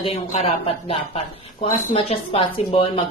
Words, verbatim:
yung karapat-dapat. Kung as much as possible, mag